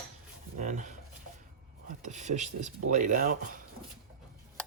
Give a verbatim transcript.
And then I'll have to fish this blade out.